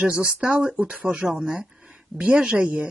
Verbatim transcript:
że zostały utworzone, bierze je